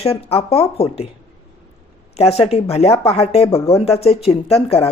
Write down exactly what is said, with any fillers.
आपोआप होते. त्यासाठी भल्या पहाटे भगवंताचे चिंतन करावे.